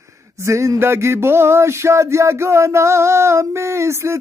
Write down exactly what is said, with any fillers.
زندگی باشد یگانه مثل